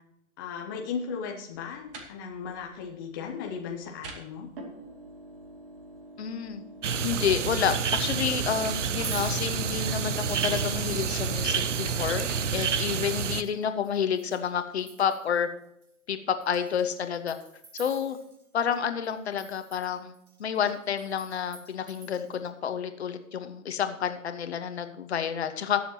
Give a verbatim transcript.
Ah, may influence ba ng mga kaibigan maliban sa ate mo? Hmm, hindi, wala. Actually, ah, yun nga kasi hindi naman ako talaga mahilig sa music before and even hindi rin ako mahilig sa mga K-pop or P-pop idols talaga. So, parang ano lang talaga, parang may one time lang na pinakinggan ko ng paulit-ulit yung isang kanta nila na nag-viral. Tsaka